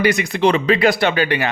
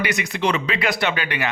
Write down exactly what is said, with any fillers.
Twenty சிக்ஸ்க்கு ஒரு biggest அப்டேட்டுங்க.